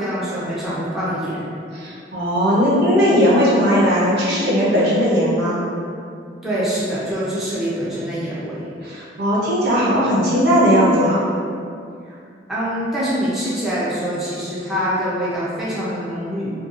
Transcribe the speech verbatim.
这样设备上面放盐。哦，那那盐会从哪里来呢？芝士里面本身的盐吗？对，是的，就是芝士里本身的盐味。哦，听起来好像很清淡的样子哈。嗯，但是你吃起来的时候，其实它的味道非常的浓郁。